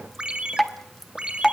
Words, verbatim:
(no speech)